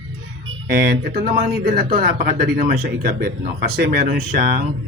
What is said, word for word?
And ito namang needle na to, napakadali naman siya ikabit, no? Kasi meron siyang